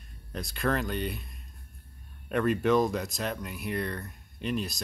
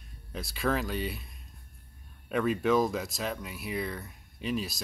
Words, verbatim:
as currently every build that's happening here in the